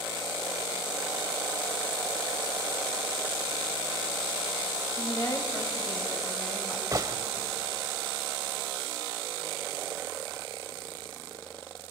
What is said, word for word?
Very perseverant, very much.